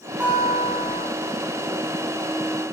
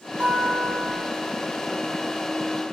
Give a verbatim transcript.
(no speech)